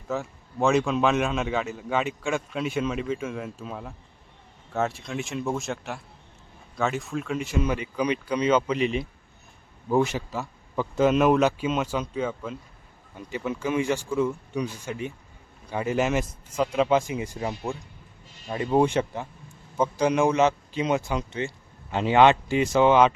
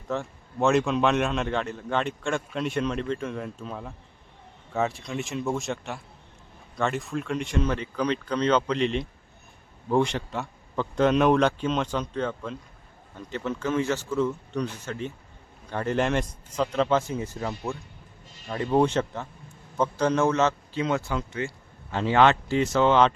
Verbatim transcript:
तर बॉडी पण बांधली राहणार गाडीला. गाडी कडक कंडिशनमध्ये भेटून जाईल तुम्हाला. गाडीची कंडिशन बघू शकता. गाडी फुल कंडिशनमध्ये कमीत कमी वापरलेली बघू शकता. फक्त नऊ लाख किंमत सांगतोय आपण आणि ते पण कमी जास्त करू तुमच्यासाठी. गाडीला एम एस सतरा पासिंग आहे श्रीरामपूर. गाडी बघू शकता. फक्त नऊ लाख किंमत सांगतोय आणि आठ ते सव्वा आठ